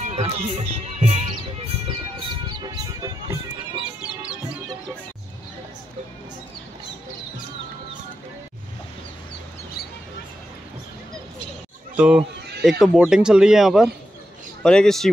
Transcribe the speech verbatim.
तो एक तो बोटिंग चल रही है यहाँ पर और एक स्टीम